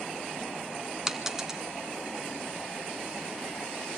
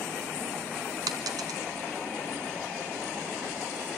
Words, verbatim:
(no speech)